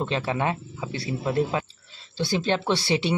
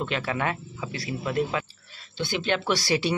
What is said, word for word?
तो क्या करना है, आप स्क्रीन पर देख पा। तो सिंपली आपको सेटिंग